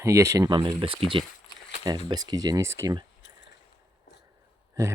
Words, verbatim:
Jesień mamy w Beskidzie, w Beskidzie Niskim.